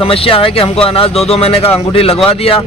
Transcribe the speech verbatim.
समस्या है कि हमको अनाज दो दो महीने का अंगूठी लगवा दिया।